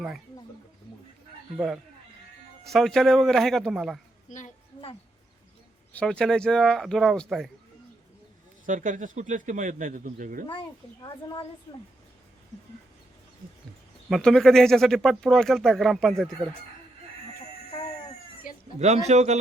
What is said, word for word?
नाही बर. शौचालय वगैरे आहे का तुम्हाला? नाही. शौचालयाची दुरावस्था आहे. सरकारच्या कुठल्याच स्कीमा येत नाही तुमच्याकडे? अजून आलेच नाही. मग तुम्ही कधी ह्याच्यासाठी पाठपुरावा केलता ग्रामपंचायतीकडे? ग्रामसेवकाला